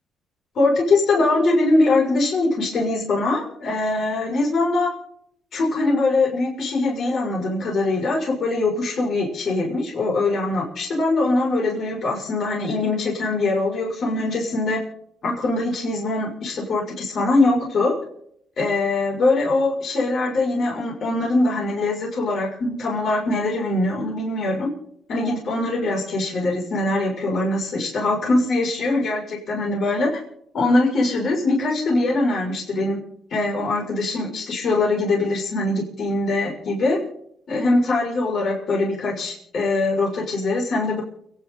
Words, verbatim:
Portekiz'de daha önce benim bir arkadaşım gitmişti Lizbon'a. Eee, Lizbon'da çok hani böyle büyük bir şehir değil anladığım kadarıyla. Çok böyle yokuşlu bir şehirmiş. O öyle anlatmıştı. Ben de ondan böyle duyup aslında hani ilgimi çeken bir yer oldu. Yoksa onun öncesinde aklımda hiç Lizbon, işte Portekiz falan yoktu. Eee, böyle o şeylerde yine on- onların da hani lezzet olarak tam olarak neleri ünlü onu bilmiyorum. Hani gidip onları biraz keşfederiz. Neler yapıyorlar, nasıl işte halk nasıl yaşıyor gerçekten hani böyle. Onları keşfederiz. Birkaç da bir yer önermişti benim e, o arkadaşım, işte şuralara gidebilirsin hani gittiğinde gibi. E, hem tarihi olarak böyle birkaç e, rota çizeriz hem de